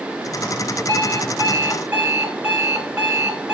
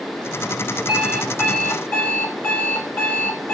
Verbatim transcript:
(no speech)